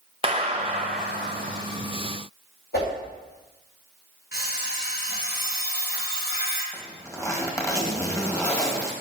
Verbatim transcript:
(no speech)